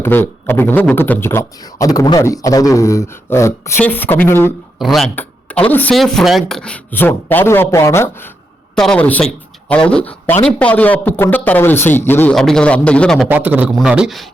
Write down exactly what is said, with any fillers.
இருக்குது அப்படிங்கிறத உங்களுக்கு தெரிஞ்சுக்கலாம். அதுக்கு முன்னாடி அதாவது சேஃப் கம்யூனல் ரேங்க் அல்லது சேஃப் ரேங்க் ஜோன், பாதுகாப்பான தரவரிசை, அதாவது பணி பாதுகாப்பு கொண்ட தரவரிசை எது அப்படிங்கிறத அந்த இதை நம்ம பார்த்துக்கிறதுக்கு முன்னாடி